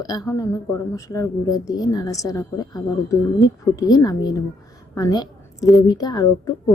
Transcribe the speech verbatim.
এখন আমি গরম মশলার গুঁড়ো দিয়ে নাড়াচাড়া করে আবার দুই মিনিট ফুটিয়ে নামিয়ে নেব, মানে গ্রেভিটা আরও একটু